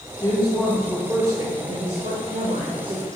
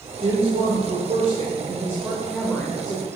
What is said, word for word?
Students going to the first day and start hammering as if